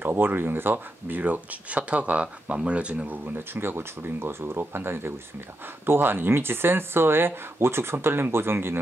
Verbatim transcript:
러버를 이용해서 미러 셔터가 맞물려지는 부분에 충격을 줄인 것으로 판단이 되고 있습니다. 또한 이미지 센서의 우측 손떨림 보정 기능